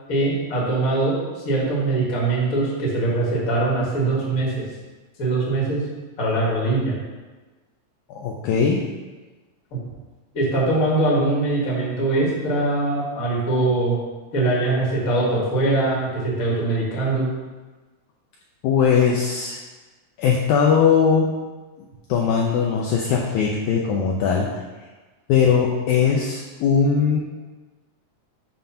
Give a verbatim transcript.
eh, ha tomado ciertos medicamentos que se le recetaron hace dos meses, hace dos meses para la rodilla. Ok. ¿Está tomando algún medicamento extra, algo que le hayan recetado por fuera, que se esté automedicando? Pues he estado tomando, no sé si afecte como tal, pero es un